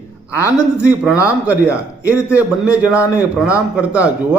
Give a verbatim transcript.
આનંદથી પ્રણામ કર્યા. એ રીતે બંને જણાને પ્રણામ કરતા જોવા